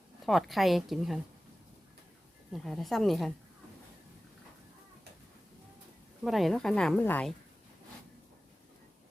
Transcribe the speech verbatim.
ทอดไข่กินค่ะนะคะถ้าซ้ำนี่ค่ะเมื่อไรเนาะค่ะน้ำมันไหล